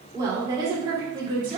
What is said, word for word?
Well, that is a perfectly good